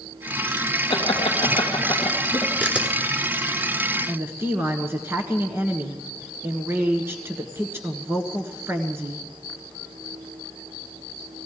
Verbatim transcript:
And the feline was attacking an enemy, enraged to the pitch of vocal frenzy.